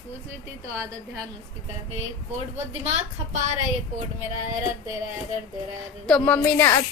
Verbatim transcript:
पूछ रही थी तो आधा ध्यान उसकी तरफ। ये कोड बहुत दिमाग खपा रहा है, ये कोड मेरा एरर दे रहा है एरर दे रहा है। तो मम्मी ने अब